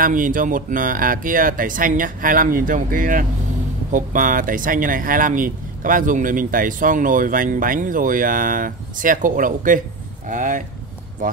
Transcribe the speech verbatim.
hai mươi lăm nghìn cho một à, cái tẩy xanh nhá, hai mươi lăm nghìn cho một cái hộp à, tẩy xanh như này, hai mươi lăm nghìn. Các bác dùng để mình tẩy xoong nồi, vành bánh rồi à, xe cộ là ok. Đấy.